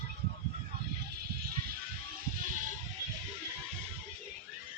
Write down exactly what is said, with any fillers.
(no speech)